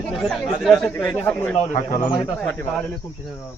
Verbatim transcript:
हात लावले तुमच्या